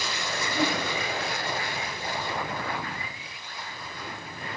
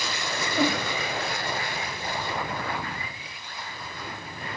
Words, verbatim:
(no speech)